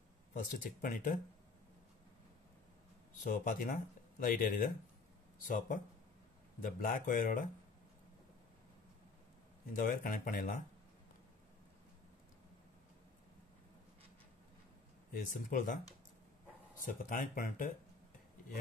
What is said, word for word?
First check பண்ணிவிட்டு so பார்த்தீங்கன்னா light எரியுது. ஸோ அப்போ இந்த பிளாக் ஒயரோட இந்த ஒயர் கனெக்ட் பண்ணிடலாம். இது சிம்பிள் தான். ஸோ இப்போ கனெக்ட் பண்ணிவிட்டு